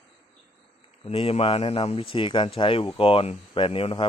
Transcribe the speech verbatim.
วันนี้จะมาแนะนำวิธีการใช้อุปกรณ์แปดนิ้วนะครับ